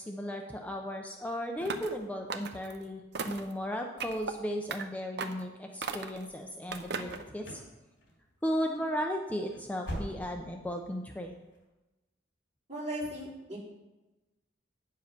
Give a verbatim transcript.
similar to ours, or they will evolve entirely new moral codes based on their unique experiences and abilities. Could morality itself be an evolving trait? Well, I think it